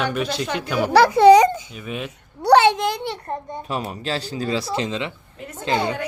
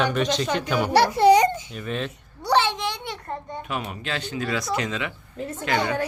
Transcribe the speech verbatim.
Sen böyle çekil, tamam. Bakın. Evet. Bu ellerini yıkadı. Tamam, gel şimdi biraz kenara. Gel biraz.